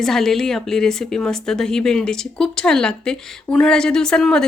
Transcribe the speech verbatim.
झालेली आपली रेसिपी मस्त दही भेंडीची, खूप छान लागते. उन्हाळ्याच्या दिवसांमध्ये